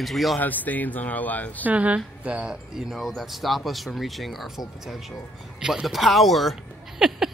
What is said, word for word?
We all have stains on our lives uh-huh. that, you know, that stop us from reaching our full potential. But the power